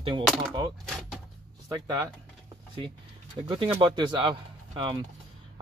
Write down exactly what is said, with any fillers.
thing will pop out just like that. See, the good thing about this uh, um